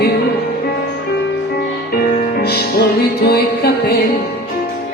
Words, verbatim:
Ho i tuoi capelli